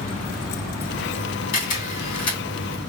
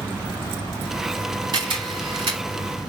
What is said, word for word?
(no speech)